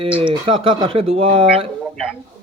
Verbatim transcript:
Eh, kaka kashe dua